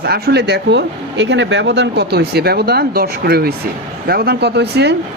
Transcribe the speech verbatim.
আসলে দেখো এখানে ব্যবধান কত হয়েছে, ব্যবধান দশ করে হয়েছে। ব্যবধান কত হয়েছে?